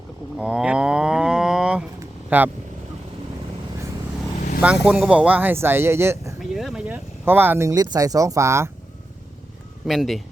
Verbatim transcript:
อ๋อครับบางคนก็บอกว่าให้ใส่เยอะๆไม่เยอะไม่เยอะเพราะว่าหนึ่งลิตรใส่สองฝาแม่นดิ